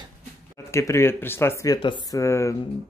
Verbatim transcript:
Привет, пришла Света с